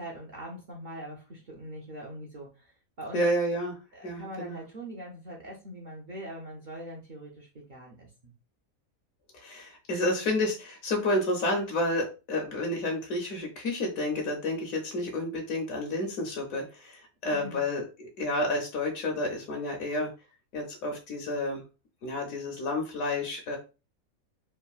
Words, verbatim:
und abends noch mal, aber frühstücken nicht oder irgendwie so. Bei Ja, uns, ja, ja, äh, ja, kann man dann halt genau. schon die ganze Zeit essen, wie man will, aber man soll dann theoretisch vegan essen. Also, das finde ich super interessant, weil, äh, wenn ich an griechische Küche denke, da denke ich jetzt nicht unbedingt an Linsensuppe, äh, Mhm. weil, ja, als Deutscher, da ist man ja eher jetzt auf diese ja, dieses Lammfleisch, äh